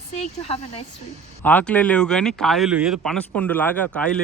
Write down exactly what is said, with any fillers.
sake to have a nice sweet. ఆకులే లేవు కానీ కాయలు ఏదో పనసపండు లాగా కాయలు